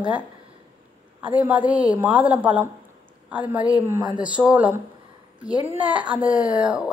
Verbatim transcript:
அதே மாதிரி மாதுளம்பழம், அது மாதிரி அந்த சோளம், என்ன அந்த